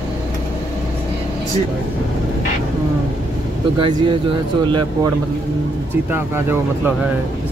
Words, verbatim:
जी तो गाइस ये जो है सो लेपर्ड मतलब चीता का जो मतलब है